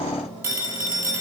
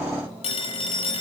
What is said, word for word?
(no speech)